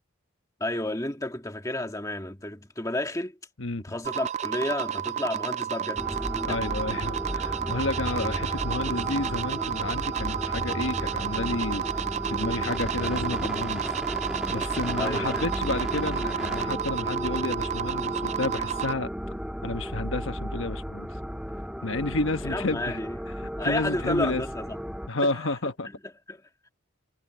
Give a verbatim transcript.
ايوه، اللي انت كنت فاكرها زمان، انت كنت بتبقى داخل امم. انت خلاص تطلع من الكليه، انت هتطلع مهندس بقى بجد. ايوه ايوه. بقول لك انا حته مهندس دي زمان كنا عندي كانت حاجه ايه، كانت عامله لي في دماغي حاجه كده لازم ابقى مهندس. بس ما ما ايوه حبيتش بعد كده إن- يعني حتى لما حد يقول لي يا باشمهندس وبتاع بحسها انا مش في هندسه عشان تقول لي يا باشمهندس، مع ان في ناس يا عم بتحب، عادي، في اي ناس حد بتقول بتحب له الاسم. هندسه صح.